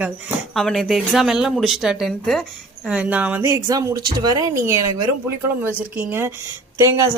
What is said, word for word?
அவன் நேற்று எக்ஸாம் எல்லாம் முடிச்சிட்டா டென்த்து. நான் வந்து எக்ஸாம் முடிச்சுட்டு வரேன், நீங்கள் எனக்கு வெறும் புளிக்குழம்பு வச்சுருக்கீங்க, தேங்காய்